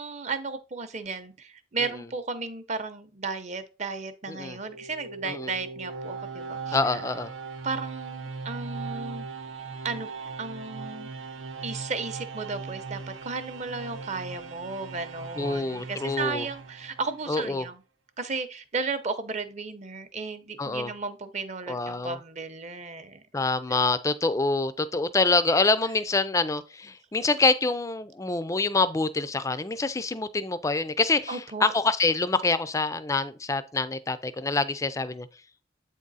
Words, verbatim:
Ang ano ko po kasi niyan, meron Mm. po kaming parang diet, diet na Mm. ngayon kasi nagda-diet Mm. diet nga po ako 'di ba? Oo, oo. Parang ang ano, ang is sa isip mo daw po is dapat kuhanin mo lang yung kaya mo, gano'n. Oh, Kasi true. sayang ako po Oo. sayang, kasi lalo na po ako breadwinner, eh, di hindi Oo. naman po pinulot yung Wow. pambili. Tama, totoo, totoo talaga. Alam mo minsan ano, minsan kahit yung mumo, yung mga butil sa kanin minsan sisimutin mo pa yun, eh. Kasi Opo. ako kasi lumaki ako sa nan sa nanay tatay ko na laging sinasabi niya